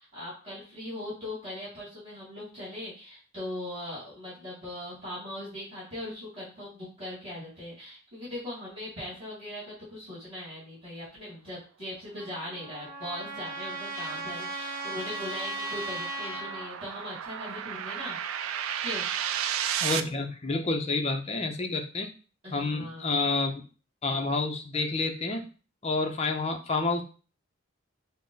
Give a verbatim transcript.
आप कल फ्री हो तो कल या परसों में हम लोग चले, तो अ, मतलब फार्म हाउस देख आते हैं और उसको कंफर्म बुक करके आ जाते हैं। क्योंकि देखो हमें पैसा वगैरह का तो कुछ सोचना है नहीं भाई, अपने जब जेब से तो जा नहीं रहा है, बॉस जाने उनका काम है, उन्होंने बोला है कि कोई बजट का इशू नहीं है तो हम अच्छा खासा ढूंढे ना, क्यों। और क्या, बिल्कुल सही बात है, ऐसे ही करते हैं हम। हाँ फार्म हाउस देख लेते हैं और फार्म फार्म हाउस